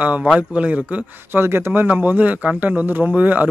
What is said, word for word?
வாய்ப்புகளும் இருக்குது. ஸோ அதுக்கேற்ற மாதிரி நம்ம வந்து கண்டென்ட் வந்து ரொம்பவே